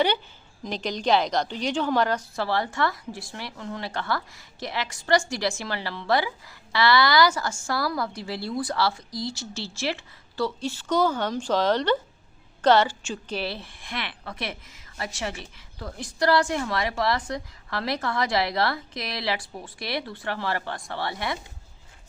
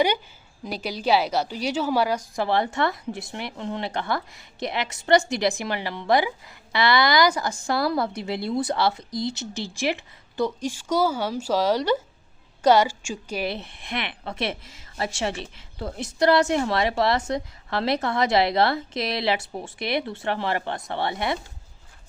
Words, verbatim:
निकल के आएगा। तो ये जो हमारा सवाल था जिसमें उन्होंने कहा कि express the decimal number as a some of the values of each digit, तो इसको हम सॉल्व कर चुके हैं। ओके अच्छा जी, तो इस तरह से हमारे पास हमें कहा जाएगा कि लेट्स सपोज के दूसरा हमारे पास सवाल है